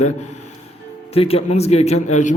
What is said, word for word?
Tek yapmanız gereken Ercüment